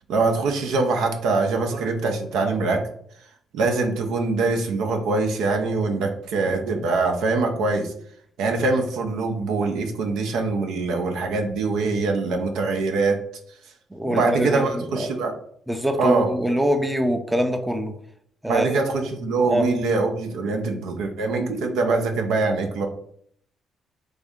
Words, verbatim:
لو هتخش جافا حتى جافا سكريبت عشان تتعلم رياكت، لازم تكون دارس اللغة كويس يعني، وإنك آه، تبقى فاهمها كويس. يعني فاهم الفور لوب والإف كونديشن والحاجات دي، وإيه هي المتغيرات. وبعد كده بقى تخش والفاريبل. بقى. بالظبط، اه. والاو بي والكلام ده كله. اه. بعد كده تخش في الاو بي اللي آه. هي اوبجكت اورينتد بروجرامنج، تبدا بقى تذاكر بقى يعني ايه كلوك.